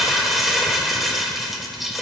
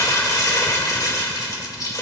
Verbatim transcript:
(no speech)